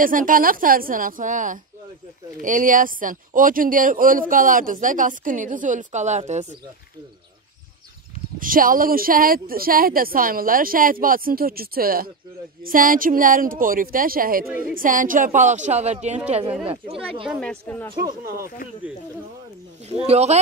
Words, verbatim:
Sən qanaqtarsan axı, ha? Eləyəzsən. O gün deyər, ölüb qalardınız da, qasqın idiniz, ölüb qalardınız. Allah'ın şəhid, şəhid də saymırlar, şəhid bacısını tökür çölə. Sənin kimlərin qoruyub da şəhid? Səninkilər balıq şavər deyinib gəzəndə. Yox,